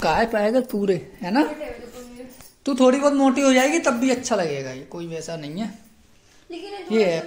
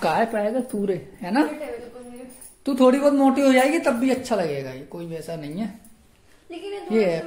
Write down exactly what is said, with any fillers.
काहे पाएगा पूरे, है ना। तू थोड़ी बहुत मोटी हो जाएगी तब भी अच्छा लगेगा, ये कोई वैसा नहीं है। ये है